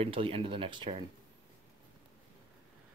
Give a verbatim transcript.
until the end of the next turn.